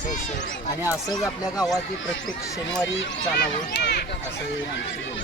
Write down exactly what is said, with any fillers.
आणि असंच आपल्या गावात प्रत्येक शनिवारी चालावं असं आमची